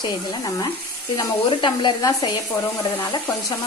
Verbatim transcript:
இதுல நம்ம இது நம்ம ஒரு டம்ளர் தான் செய்ய போறோம்ங்கிறதுனால கொஞ்சமா